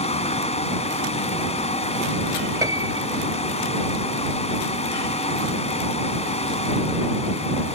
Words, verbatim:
(no speech)